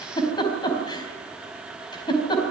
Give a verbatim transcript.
(no speech)